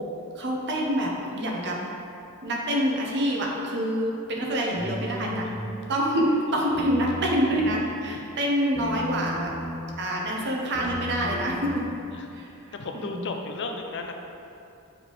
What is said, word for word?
เขาเต้นแบบอย่างกับนักเต้นอาชีพอะคือเป็นนักแสดงอย่างเดียวไม่ได้นะต้องต้องเป็นนักเต้นเลยนะเต้นน้อยกว่าอ่าแดนเซอร์ข้างนี่ไม่ได้เลยนะแต่ผมดูจบอยู่เรื่องหนึ่งนะ